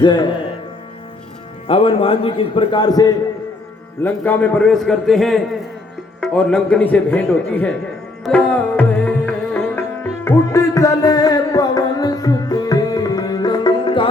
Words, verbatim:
जय। अब हनुमान जी किस प्रकार से लंका में प्रवेश करते हैं और लंकनी से भेंट होती है। उठ चले पवन